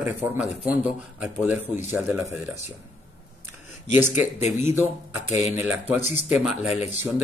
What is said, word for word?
reforma de fondo al Poder Judicial de la Federación. Y es que debido a que en el actual sistema la elección de